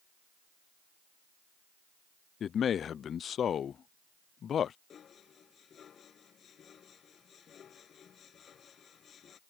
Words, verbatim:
It may have been so, but